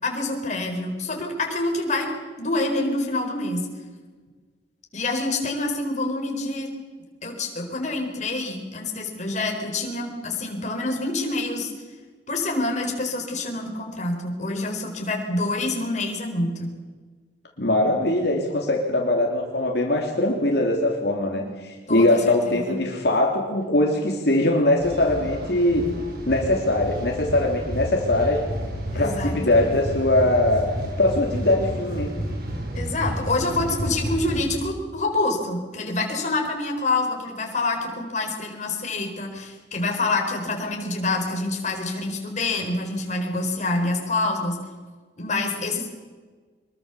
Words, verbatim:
aviso prévio, sobre aquilo que vai doer nele no final do mês. E a gente tem, assim, um volume de... Eu, quando eu entrei, antes desse projeto, eu tinha, assim, pelo menos vinte e-mails por semana de pessoas questionando o contrato. Hoje, se eu tiver dois no mês, é muito. Maravilha, aí você consegue trabalhar de uma forma bem mais tranquila dessa forma, né? E gastar o tempo de fato com coisas que sejam necessariamente necessárias, necessariamente necessárias para a atividade da sua, para a sua atividade de fundo. Exato. Hoje eu vou discutir com um jurídico robusto, que ele vai questionar para mim a cláusula, que ele vai falar que o compliance dele não aceita, que ele vai falar que o tratamento de dados que a gente faz é diferente do dele, então a gente vai negociar ali as cláusulas, mas esses